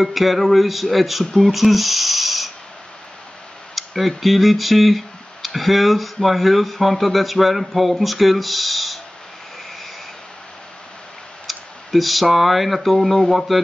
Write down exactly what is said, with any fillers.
Categories: attributes, agility, health. My health hunter, that's very important skills. Design, I don't know what that